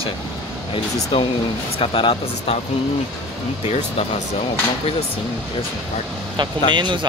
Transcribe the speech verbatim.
Eles estão, as cataratas estão com um, um terço da vazão, alguma coisa assim, um terço, um quarto. Tá com tá, menos